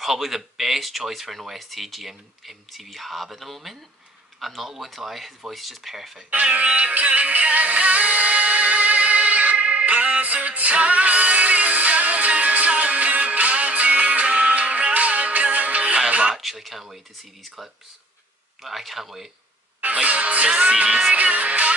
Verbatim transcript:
probably the best choice for an O S T G M T V have at the moment. I'm not going to lie, his voice is just perfect. I actually can't wait to see these clips. I can't wait. Like this series.